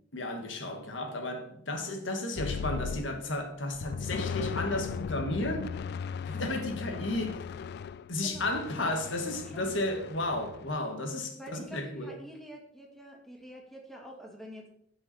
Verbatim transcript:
mir angeschaut gehabt, aber das ist, das ist ja spannend, dass die das, das tatsächlich anders programmieren, damit die K I sich anpasst. Das ist, das ist ja, wow, wow, das ist, Weil das ist die K I reagiert ja, die reagiert ja auch, also wenn jetzt